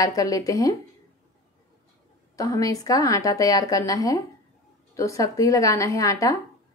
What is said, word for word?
तैयार कर लेते हैं। तो हमें इसका आटा तैयार करना है, तो सख्त ही लगाना है आटा।